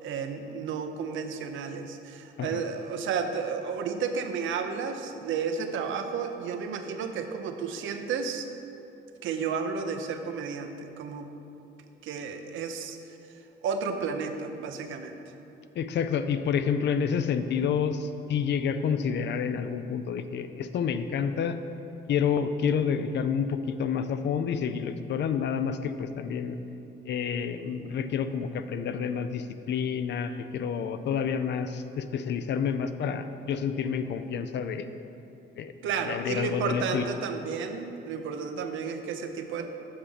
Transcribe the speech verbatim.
eh, no convencionales. Eh, o sea, ahorita que me hablas de ese trabajo, yo me imagino que es como tú sientes que yo hablo de ser comediante, como que es otro planeta, básicamente. Exacto, y por ejemplo, en ese sentido, sí llegué a considerar en algún punto de que esto me encanta, quiero, quiero dedicarme un poquito más a fondo y seguirlo explorando, nada más que pues también eh, requiero como que aprender de más disciplina, requiero todavía más especializarme más para yo sentirme en confianza de, de, de Claro, y lo abrir algo de importante Netflix. también, lo importante también es que ese tipo de